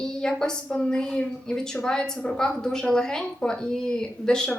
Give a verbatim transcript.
І якось вони відчуваються в руках дуже легенько і дешевенько.